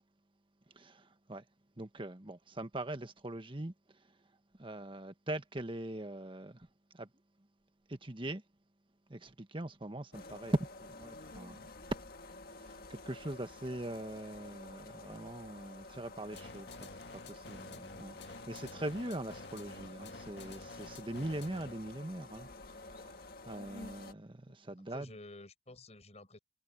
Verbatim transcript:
Ouais. Donc, euh, bon, ça me paraît l'astrologie euh, telle qu'elle est euh, ap- étudiée, expliquée en ce moment, ça me paraît effectivement être un- quelque chose d'assez euh, vraiment euh, tiré par les cheveux. Ça, c'est pas possible. Ouais. Mais c'est très vieux, hein, l'astrologie, hein. C'est c'est- c'est des millénaires et des millénaires, hein. Euh, ça Après, date. je, je pense, j'ai l'impression.